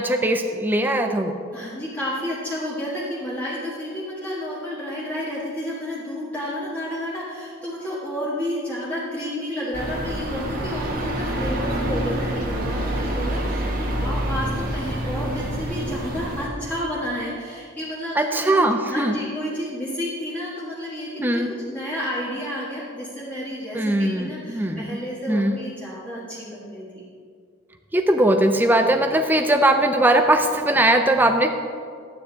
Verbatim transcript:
अच्छा टेस्ट ले आया था वो? हाँ जी, काफ़ी अच्छा हो गया था कि मलाई तो फिर भी मतलब नॉर्मल ड्राई-ड्राई रहती थी, जब मैंने दूध डाला ना गाढ़ा-गाढ़ा, तो मतलब और भी ज़्यादा क्रीमी लग रहा था। मैं ये कहूँगी कि और भी ज़्यादा फ्लेवरफुल हो गया था। मेरी मम्मा को मैंने बोला कि वाओ! आज तो कहीं और दिन से भी ज़्यादा अच्छा बना है। कि मतलब अच्छा। कोई हाँ हुँ, जी, कोई चीज़ मिसिंग थी ना, तो मतलब ये है कि मुझे कुछ हुँ, नया आइडिया आ गया, जिससे मेरी रेसिपी भी ना हुँ, हुँ, पहले से और भी हुँ। ज़्यादा अच्छी बन गई थी। ये तो बहुत अच्छी बात है मतलब फिर जब आपने दोबारा पास्ता बनाया तब आपने